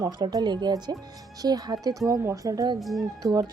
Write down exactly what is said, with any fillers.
মশলাটা লেগে আছে। সেই হাতে ধোয়া মশলাটা ধোয়ার